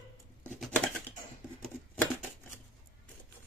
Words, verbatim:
(no speech)